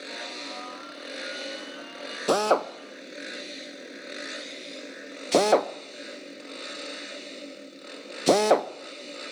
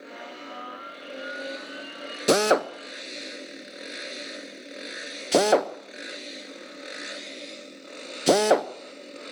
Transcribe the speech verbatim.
(no speech)